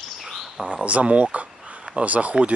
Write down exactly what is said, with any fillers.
замок, заходит